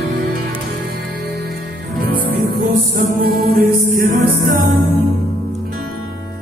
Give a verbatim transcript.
Los viejos amores que no están